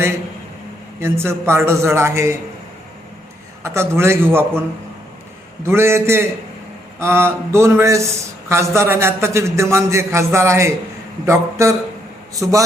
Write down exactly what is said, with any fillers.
यांचं पारडं जड आहे. आता धुळे घेऊ आपण. धुळे येथे दोन वेळेस खासदार आणि आत्ताचे विद्यमान जे खासदार आहे डॉक्टर सुभाष